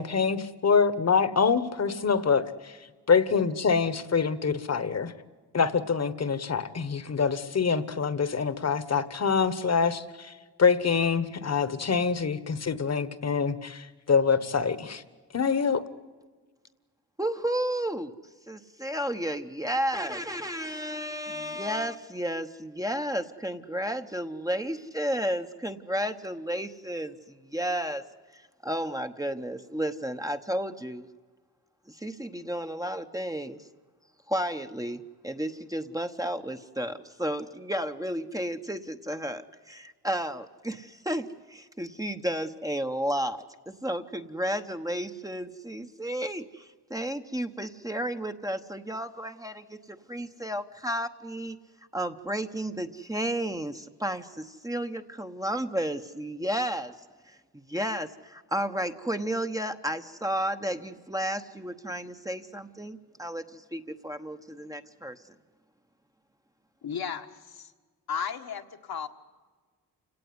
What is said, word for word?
campaign for my own personal book, Breaking Change, Freedom Through the Fire. And I put the link in the chat. And you can go to cmcolumbusenterprise.com slash breaking uh, the change, or you can see the link in the website. And I yield. Woohoo! Cecilia, yes. Yes, yes, yes. Congratulations. Congratulations. Yes. Oh my goodness. Listen, I told you, Cece be doing a lot of things quietly, and then she just busts out with stuff. So you got to really pay attention to her. Um, she does a lot. So congratulations, Cece. Thank you for sharing with us. So y'all go ahead and get your pre-sale copy of Breaking the Chains by Cecilia Columbus. Yes, yes. All right, Cornelia, I saw that you flashed. You were trying to say something. I'll let you speak before I move to the next person. Yes, I have to call